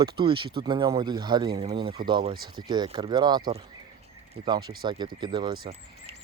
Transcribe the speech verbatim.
Комплектуючі тут на ньому йдуть галімі, мені не подобається. Такий як карбюратор, і там ще всякі такі дивився.